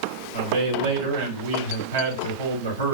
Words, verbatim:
a day later, and we have had to hold the herd